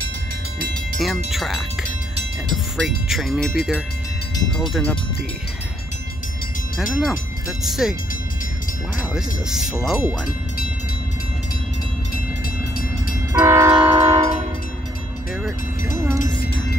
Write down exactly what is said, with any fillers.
an Amtrak and a freight train. Maybe they're holding up the, I don't know. Let's see. Wow, this is a slow one. There it goes.